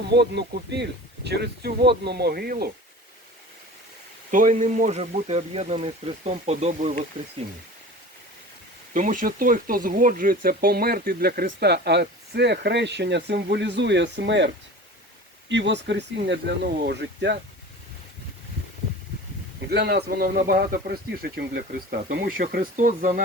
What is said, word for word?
водну купіль, через цю водну могилу, той не може бути об'єднаний з Христом подобою Воскресіння. Тому що той, хто згоджується померти для Христа, а це хрещення символізує смерть і Воскресіння для нового життя, для нас воно набагато простіше, ніж для Христа. Тому що Христос за нас